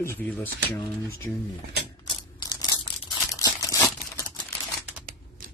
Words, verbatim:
Velus Jones Junior